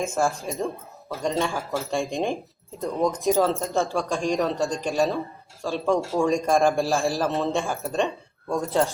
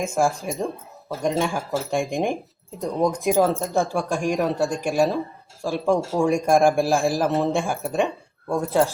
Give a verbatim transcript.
ಸಾಸಿವೆದು ಒಗ್ಗರಣೆ ಹಾಕ್ಕೊಳ್ತಾ ಇದ್ದೀನಿ. ಇದು ಒಗ್ಚಿರೋ ಅಂಥದ್ದು ಅಥವಾ ಕಹಿ ಇರೋ ಅಂಥದ್ದಕ್ಕೆಲ್ಲನೂ ಸ್ವಲ್ಪ ಉಪ್ಪು ಹುಳಿ ಖಾರ ಬೆಲ್ಲ ಎಲ್ಲ ಮುಂದೆ ಹಾಕಿದ್ರೆ ಒಗ್ಚು